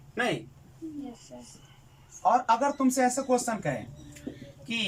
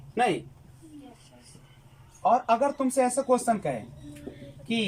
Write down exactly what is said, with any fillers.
नहीं? yes, sir. और अगर तुमसे ऐसा क्वेश्चन कहें कि